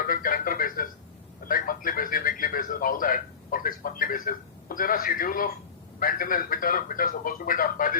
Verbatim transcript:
on a calendar basis, like monthly basis, weekly basis, and all that, or six monthly basis. So there are schedules of maintenance which are which are supposed to be done by the